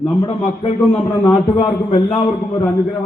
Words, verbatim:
നമ്മുടെ മക്കൾക്കും നമ്മുടെ നാട്ടുകാർക്കും എല്ലാവർക്കും ഒരു അനുഗ്രഹം